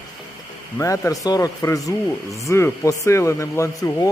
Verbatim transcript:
метр сорок фрезу з посиленим ланцюгом.